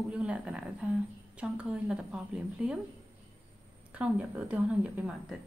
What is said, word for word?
dương lại cả nãy tha trong khơi là tập bò liếm liếm không nhập tự tiêu không nhập về mặt tịch